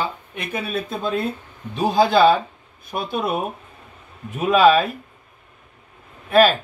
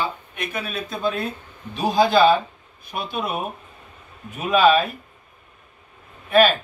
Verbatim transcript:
এখানে লিখতে পারি দু হাজার সতেরো জুলাই এক।